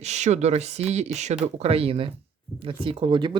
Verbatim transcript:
щодо Росії і щодо України на цій колоді.